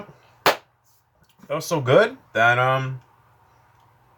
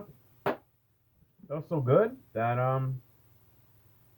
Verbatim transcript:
That was so good that um